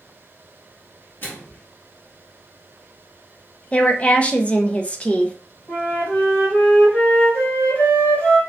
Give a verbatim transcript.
There were ashes in his teeth.